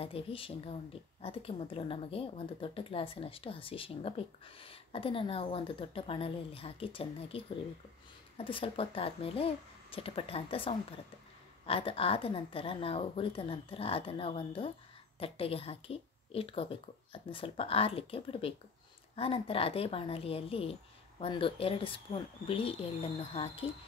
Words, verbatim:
ದೇವಿ ಶೇಂಗಾ ಉಂಡೆ. ಅದಕ್ಕೆ ಮೊದಲು ನಮಗೆ ಒಂದು ದೊಡ್ಡ ಗ್ಲಾಸಿನಷ್ಟು ಹಸಿ ಶೇಂಗಾ ಬೇಕು. ಅದನ್ನು ನಾವು ಒಂದು ದೊಡ್ಡ ಬಾಣಲೆಯಲ್ಲಿ ಹಾಕಿ ಚೆನ್ನಾಗಿ ಹುರಿಬೇಕು. ಅದು ಸ್ವಲ್ಪ ಹೊತ್ತಾದಮೇಲೆ ಚಟಪಟ ಅಂತ ಸೌಂಡ್ ಬರುತ್ತೆ. ಅದು ಆದ ನಂತರ ನಾವು ಹುರಿದ ನಂತರ ಅದನ್ನು ಒಂದು ತಟ್ಟೆಗೆ ಹಾಕಿ ಇಟ್ಕೋಬೇಕು. ಅದನ್ನ ಸ್ವಲ್ಪ ಆರಲಿಕ್ಕೆ ಬಿಡಬೇಕು. ಆನಂತರ ಅದೇ ಬಾಣಲೆಯಲ್ಲಿ ಒಂದು ಎರಡು ಸ್ಪೂನ್ ಬಿಳಿ ಎಳ್ಳನ್ನು ಹಾಕಿ